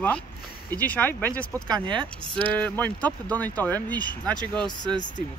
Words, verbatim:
I dzisiaj będzie spotkanie z moim top donatorem Lishi. Znacie go z Steamu.